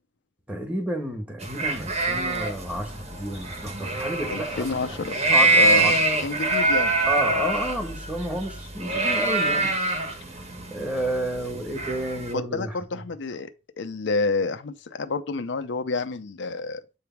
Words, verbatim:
تقريبا تقريبا ألفين وعشرة تقريبا حداشر حاجه زي كده. ألفين وعشرة اه عشرة من جديد يعني. اه اه اه مش هو هو مش مش قديم قوي يعني. آه وايه تاني خد برضه بالك اللي برضه حب- احمد ال- احمد السقا برضه من النوع اللي هو بيعمل